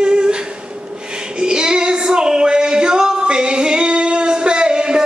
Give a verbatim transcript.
It's the way you feel.